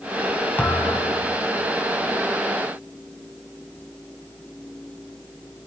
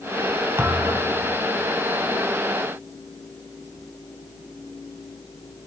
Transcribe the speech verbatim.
(no speech)